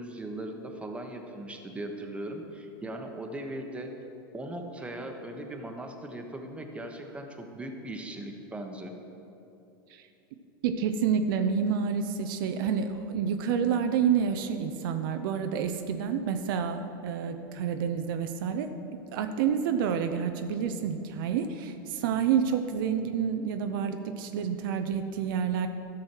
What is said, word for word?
yüz yıllarında falan yapılmıştı diye hatırlıyorum. Yani o devirde o noktaya öyle bir manastır yapabilmek gerçekten çok büyük bir işçilik bence. Ki kesinlikle mimarisi şey hani yukarılarda yine yaşıyor insanlar. Bu arada eskiden mesela e, Karadeniz'de vesaire Akdeniz'de de öyle gerçi bilirsin hikayeyi. Sahil çok zengin ya da varlıklı kişilerin tercih ettiği yerler